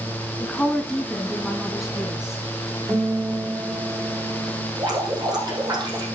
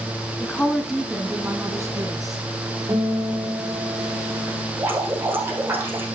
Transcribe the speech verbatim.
The color deepened in my mother's face.